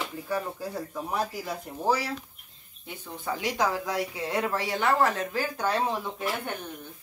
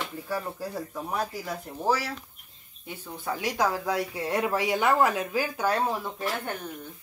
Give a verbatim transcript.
aplicar lo que es el tomate y la cebolla y su salita, ¿verdad? Y que herva ahí el agua. Al hervir traemos lo que es el,